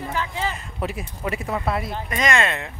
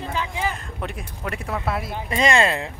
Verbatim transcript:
ওদিকে ওদিকে তোমার বাড়ি? হ্যাঁ।